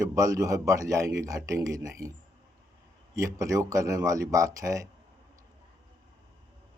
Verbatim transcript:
के बल जो है बढ़ जाएंगे, घटेंगे नहीं। यह प्रयोग करने वाली बात है।